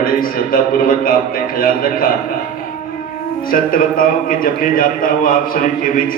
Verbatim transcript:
बड़े श्रद्धा पूर्वक आपने ख्याल रखा। सत्य बताओ कि जब ये जाता हूँ आप सभी के बीच